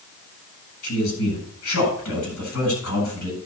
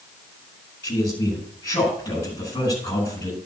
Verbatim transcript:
She has been shocked out of the first confident